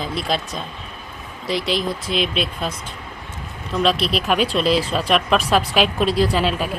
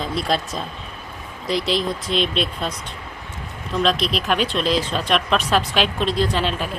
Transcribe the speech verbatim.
Liquor চা। তো এইটাই হচ্ছে ব্রেকফাস্ট। তোমরা কে কে খাবে চলে এসো, আর চটপট সাবস্ক্রাইব করে দিও চ্যানেলটাকে।